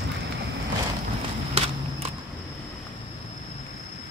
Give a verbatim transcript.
(no speech)